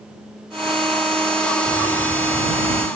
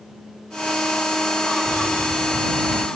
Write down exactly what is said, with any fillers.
(no speech)